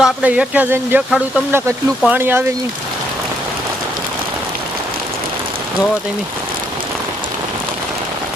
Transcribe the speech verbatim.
આપણે હેઠે જઈને દેખાડું તમને કેટલું પાણી આવે છે. જોવો તમે